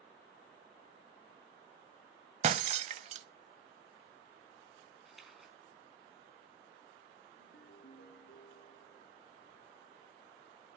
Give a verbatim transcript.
(no speech)